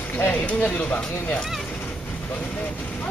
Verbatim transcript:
Eh, itunya dulu bang, ini ya. Bang ini.